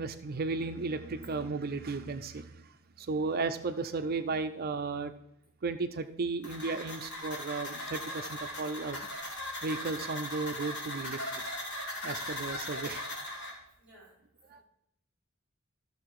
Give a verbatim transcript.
investing heavily in electric uh, mobility, you can say. So, as per the survey, by uh, twenty thirty, India aims for uh, thirty percent of all uh, vehicles on the road to be electric, as per the survey.